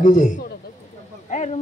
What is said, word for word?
जी